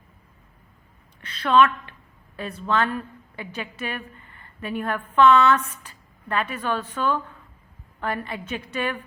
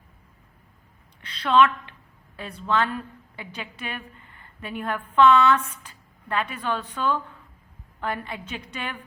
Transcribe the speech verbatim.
Short is one adjective. Then you have fast, that is also an adjective.